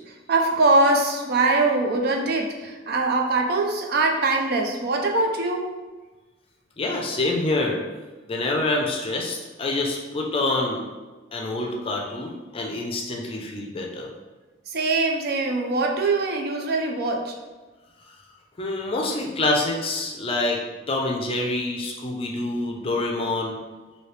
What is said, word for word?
Of course, why wouldn't it? Our, our cartoons are timeless. What about you? Yeah, same here. Whenever I'm stressed, I just put on an old cartoon and instantly feel better. Same, same. What do you usually watch? Hmm, mostly classics like Tom and Jerry, Scooby Doo, Doraemon.